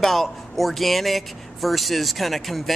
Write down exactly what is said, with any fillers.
about organic versus kind of conventional